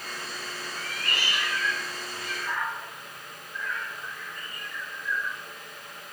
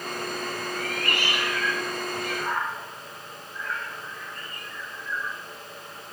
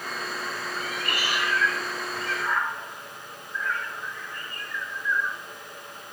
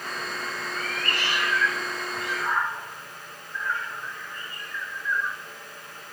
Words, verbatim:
(no speech)